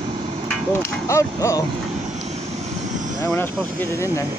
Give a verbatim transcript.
Well, oh, uh oh. No, we're not supposed to get it in there.